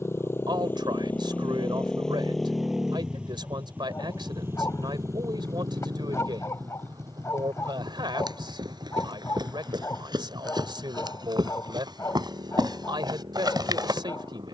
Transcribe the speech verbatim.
I'll try and screw it off the red. I did this once by accident, and I've always wanted to do it again. Or perhaps I corrected myself as soon as the ball had left me. I had better give a safety